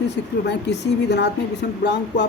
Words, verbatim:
स्थिति पर किसी भी धनात्मक विषम पूर्णांक को आप